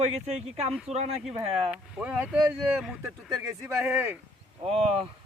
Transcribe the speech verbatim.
কই গেছে কি কাম চুরা নাকি ভাইয়া? ওই হয়তো এই যে মুতের টুতের গেছি ভাই। ও